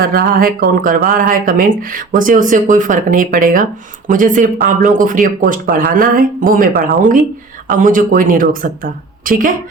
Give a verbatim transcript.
कर रहा है, कौन करवा रहा है कमेंट, मुझे उससे कोई फ़र्क नहीं पड़ेगा। मुझे सिर्फ आप लोगों को फ्री ऑफ कॉस्ट पढ़ाना है, वो मैं पढ़ाऊँगी, अब मुझे कोई नहीं रोक सकता। ठीक है।